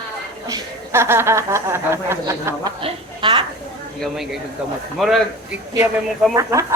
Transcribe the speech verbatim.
Gamay sa kamot. Ha? Gamay kay kamot. Murag ikiya may mong kamot, no?